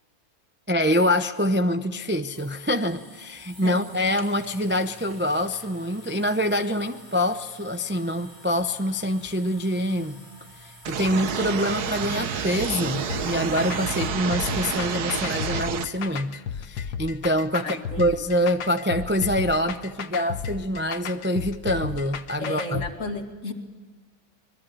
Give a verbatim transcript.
É, eu acho correr muito difícil. Não é uma atividade que eu gosto muito. E na verdade eu nem posso, assim, não posso no sentido de. Eu tenho muito problema para ganhar peso. E agora eu passei por umas questões emocionais de emagrecer muito. Então, qualquer Ai, coisa, qualquer coisa aeróbica que gasta demais, eu tô evitando é, agora. na pandemia.